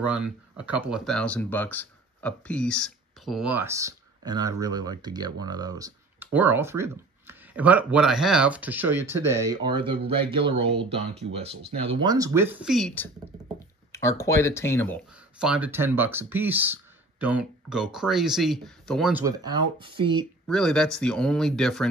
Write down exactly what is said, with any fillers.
run a couple of thousand bucks a piece plus, and I'd really like to get one of those, or all three of them. But what I have to show you today are the regular old donkey whistles. Now, the ones with feet are quite attainable. Five to ten bucks a piece. Don't go crazy. The ones without feet, really, that's the only difference.